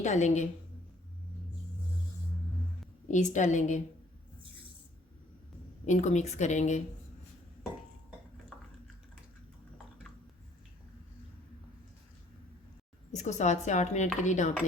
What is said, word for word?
डालेंगे, ईस्ट डालेंगे, इनको मिक्स करेंगे। इसको सात से आठ मिनट के लिए ढाँप लें।